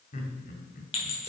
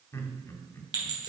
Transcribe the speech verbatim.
Mmh, mmh, mmh.